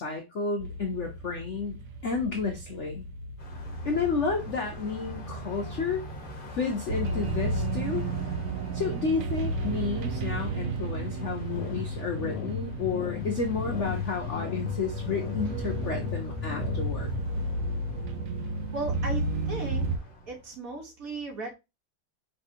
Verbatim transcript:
cycled and refrained endlessly. And I love that meme culture fits into this too. So, do you think memes now influence how movies are written, or is it more about how audiences reinterpret them afterward? Well, I think it's mostly